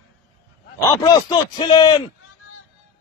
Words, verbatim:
অপ্রস্তুত ছিলেন